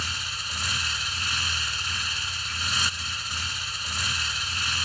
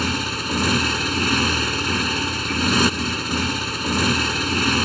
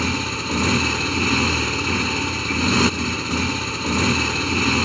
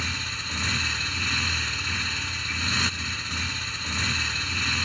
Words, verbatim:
(no speech)